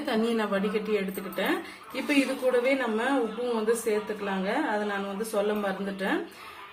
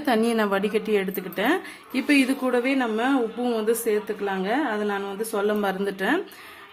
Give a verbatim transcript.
தண்ணியை நான் வடிகட்டி எடுத்துக்கிட்டேன். இப்போ இது கூடவே நம்ம உப்பும் வந்து சேர்த்துக்கலாங்க. அதை நான் வந்து சொல்ல மறந்துட்டேன்.